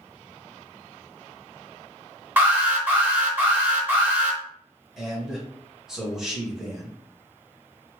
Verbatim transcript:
And so will she then.